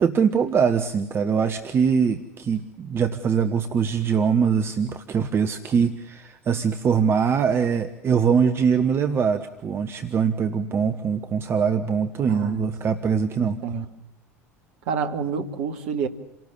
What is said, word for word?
Eu tô empolgado, assim, cara. Eu acho que, que já tô fazendo alguns cursos de idiomas, assim, porque eu penso que, assim que formar, é, eu vou onde o dinheiro me levar. Tipo, onde tiver um emprego bom, com, com um salário bom, eu tô indo. Não vou ficar preso aqui, não. Sim. Cara, o meu curso, ele é